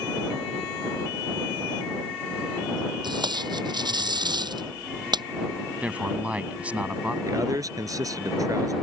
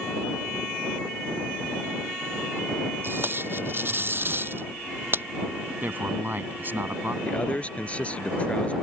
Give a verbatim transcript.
Therefore, light is not a body. The others consisted of trousers.